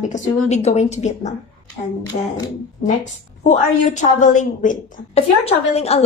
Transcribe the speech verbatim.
because we will be going to Vietnam. And then next, who are you traveling with? If you're traveling alone,